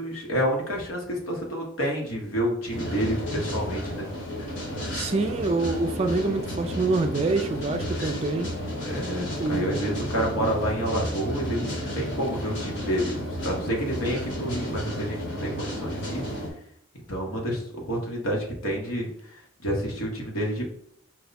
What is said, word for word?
É a única chance que esse torcedor tem de ver o time dele pessoalmente, né? Sim, o, o Flamengo é muito forte no Nordeste, o Vasco também. É, o... Aí às vezes o cara mora lá em Alagoas e ele não tem como ver o time dele. A não ser que ele venha aqui pro Rio, mas ele não tem condição de ir. Então, uma das oportunidades que tem de, de assistir o time dele de